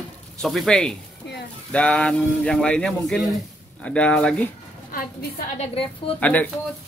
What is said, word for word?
ShopeePay. Ya. Dan yang lainnya mungkin ada lagi? Bisa ada GrabFood, GoFood.